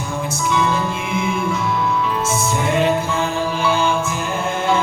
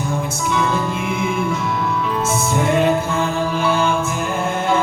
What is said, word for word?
How it's killing you. Instead of kind of love.